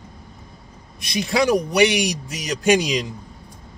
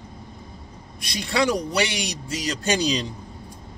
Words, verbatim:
she kind of weighed the opinion